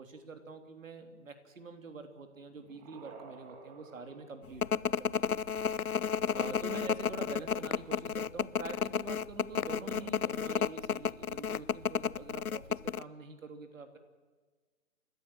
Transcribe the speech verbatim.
कोशिश करता हूँ कि मैं मैक्सिमम जो वर्क होते हैं, जो वीकली वर्क मेरे होते हैं, वो सारे मैं कंप्लीट कर दूँ। अ, तो मैं ऐसे थोड़ा बैलेंस बनाने की कोशिश करता हूँ। प्रायोरिटी की बात करूँ तो दोनों ही हमारे लिए सेम इक्वल होते हैं। तो अगर आप ऑफ़िस का काम नहीं करोगे तो आप